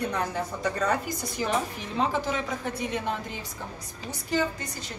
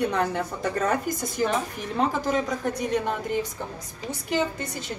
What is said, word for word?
Финальные фотографии со съемок да. фильма, которые проходили на Андреевском спуске в тысяча